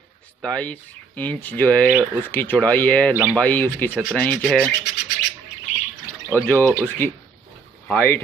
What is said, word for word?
सताईस इंच जो है उसकी चौड़ाई है, लंबाई उसकी सत्रह इंच है और जो उसकी हाइट